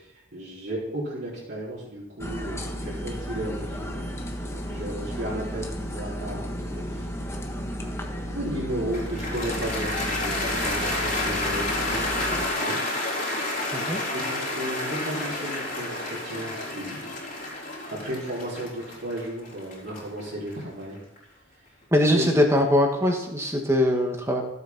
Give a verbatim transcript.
J'ai aucune expérience du coup, heu, j'ai postulé là-dessus. J'ai reçu un appel d'un un numéro que je connais pas bien, Mmh mh. et donc heu, j'ai commencé cet entretien qui après une formation de trois jours, heu, on a commencé le travail Mais déjà, et c'était par rapport à quoi? C c'était, heu, le travail?